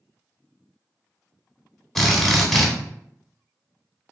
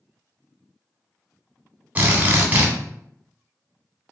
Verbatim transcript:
(no speech)